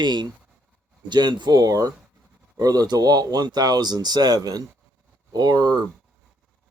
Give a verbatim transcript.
Gen four, or the DeWalt one thousand seven, or